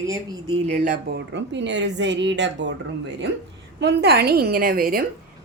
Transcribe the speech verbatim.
ചെറിയ വീതിയിലുള്ള ബോർഡറും പിന്നെ ഒരു സരിയുടെ ബോർഡറും വരും. മുന്താണി ഇങ്ങനെ വരും.